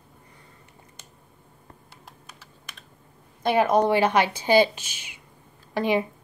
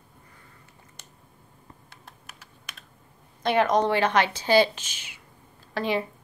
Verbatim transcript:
I got all the way to high titch on here.